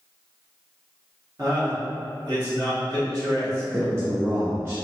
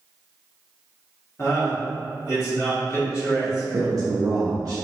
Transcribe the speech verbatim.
Ah, it's not picturesque. Go to the ranch.